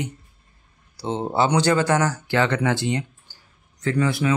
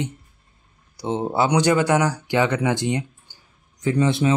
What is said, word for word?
तो आप मुझे बताना क्या करना चाहिए, फिर मैं उसमें